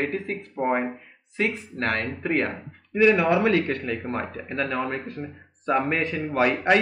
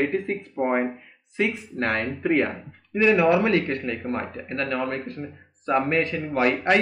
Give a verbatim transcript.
eighty-six point six nine three ആണ്. ഇതിനെ normal ഇക്വേഷനിലേക്ക് മാറ്റുക. എന്താ നോർമൽ ഇക്വേഷൻ? Summation yi